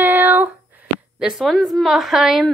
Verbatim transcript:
This one's mine.